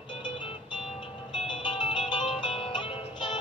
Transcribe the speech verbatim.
(no speech)